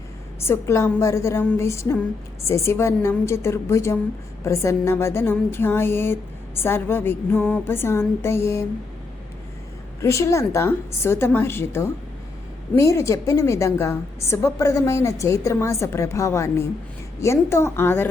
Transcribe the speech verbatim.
శుక్లాంబరధరం విష్ణుం శశివర్ణం చతుర్భుజం ప్రసన్నవదనం ధ్యాయేత్ సర్వవిఘ్నోపశాంతయే. ఋషులంతా సూత మహర్షితో, మీరు చెప్పిన విధంగా శుభప్రదమైన చైత్రమాస ప్రభావాన్ని ఎంతో ఆదర